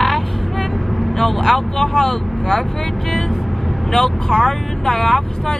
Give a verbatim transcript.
fashion, no alcoholic beverages, no carbon dioxide